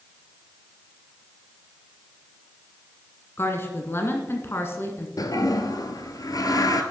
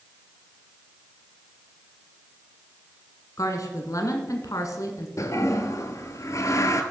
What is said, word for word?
Garnish with lemon and parsley and serve.